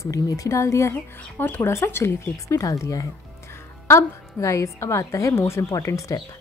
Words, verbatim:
कसूरी मेथी डाल दिया है और थोड़ा सा चिली फ्लेक्स भी डाल दिया है। अब गाइस अब आता है मोस्ट इम्पॉर्टेंट स्टेप।